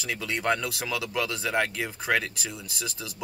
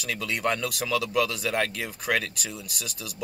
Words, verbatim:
believe I know some other brothers that I give credit to and sisters,